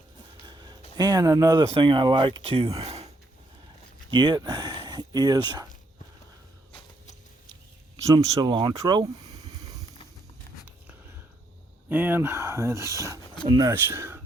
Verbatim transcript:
And another thing I like to get is some cilantro. And it's a nice